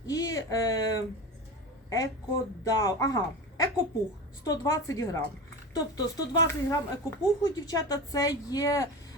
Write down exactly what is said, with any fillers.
І е, екодав, ага, екопух сто двадцять грам. Тобто сто двадцять грам екопуху, дівчата, це є